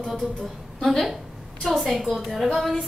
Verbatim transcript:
歌っとった。なんで？超先行ってアルバムに